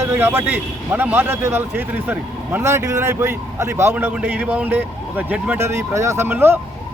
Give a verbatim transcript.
కాబట్టి మనం మాట్లాడితే వాళ్ళు చేతులు ఇస్తారు. మనదాని డివిజన్ అయిపోయి అది బాగుండకుండే ఇది బాగుండే ఒక జడ్జిమెంట్ అది ప్రజాస్వామ్యంలో